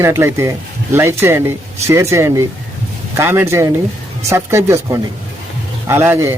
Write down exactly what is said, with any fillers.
నచ్చినట్లయితే లైక్ చేయండి, షేర్ చేయండి, కామెంట్ చేయండి, సబ్స్క్రైబ్ చేసుకోండి. అలాగే